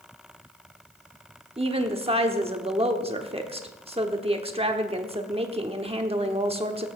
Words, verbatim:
Even the sizes of the loaves are fixed, so that the extravagance of making and handling all sorts of